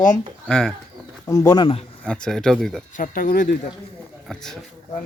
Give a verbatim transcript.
কম হ্যাঁ বনে না। আচ্ছা এটাও দুই দাঁত, সাতটা করে দুই দাঁত। আচ্ছা